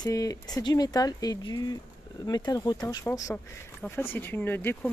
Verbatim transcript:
C'est du métal et du métal rotin, je pense. En fait, c'est une déco